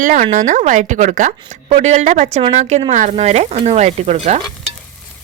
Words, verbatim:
എല്ലാം ഒന്ന് വഴറ്റി കൊടുക്കുക. പൊടികളുടെ പച്ചമണമൊക്കെ ഒന്ന് മാറുന്നവരെ ഒന്ന് വഴറ്റി കൊടുക്കുക.